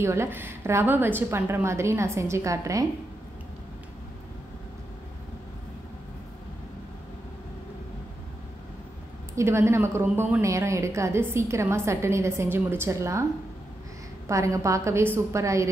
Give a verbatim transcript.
வீடியோல ரவை வச்சு பண்ற மாதிரி நான் செஞ்சு காட்றேன். இது வந்து நமக்கு ரொம்பவும் நேரம் எடுக்காது. சீக்கிரமா சட்டுன்னு இத செஞ்சு முடிச்சிரலாம். பாருங்க பார்க்கவே சூப்பரா இருக்கு.